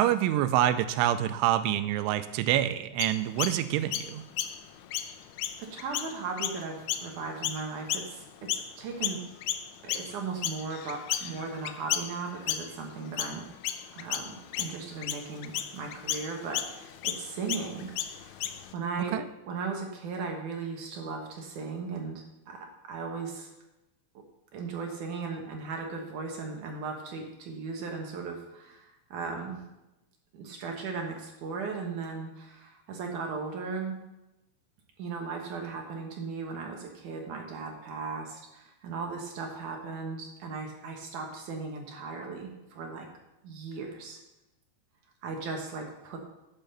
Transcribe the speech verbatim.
How have you revived a childhood hobby in your life today, and what has it given you? The childhood hobby that I've revived in my life, it's it's taken, it's almost more of a, more than a hobby now, because it's something that I'm um, interested in making my career, but it's singing. When I okay. when I was a kid, I really used to love to sing, and I, I always enjoyed singing and, and had a good voice and, and loved to, to use it and sort of um, stretch it and explore it. And then as I got older, you know, life started happening to me. When I was a kid, my dad passed and all this stuff happened, and I, I stopped singing entirely for like years. I just like put